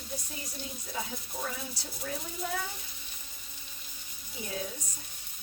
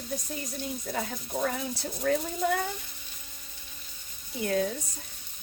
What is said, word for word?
of the seasonings that I have grown to really love is